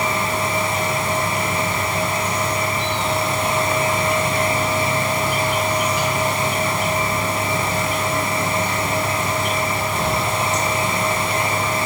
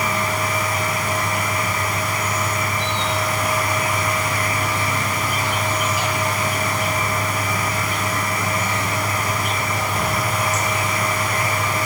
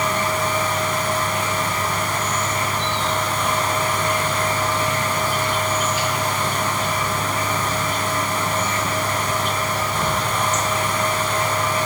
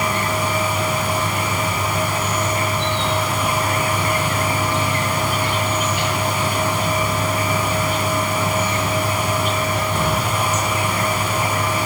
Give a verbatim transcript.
(no speech)